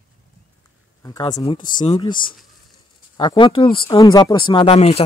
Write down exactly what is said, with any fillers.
Uma casa muito simples. Há quantos anos aproximadamente